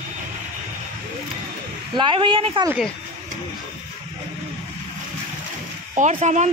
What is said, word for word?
लाए भैया निकाल के और सामान